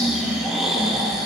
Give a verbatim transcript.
(no speech)